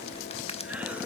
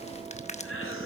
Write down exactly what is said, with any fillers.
(no speech)